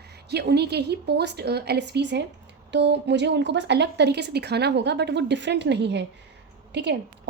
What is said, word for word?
ये उन्हीं के ही पोस्ट एल एस वीज़ हैं, तो मुझे उनको बस अलग तरीके से दिखाना होगा, बट वो डिफरेंट नहीं है, ठीक है।